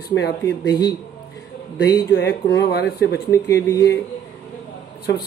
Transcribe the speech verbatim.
इसमें आती है दही। दही जो है कोरोना वायरस से बचने के लिए सबसे